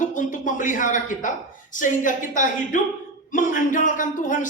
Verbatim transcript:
untuk memelihara kita, sehingga kita hidup mengandalkan Tuhan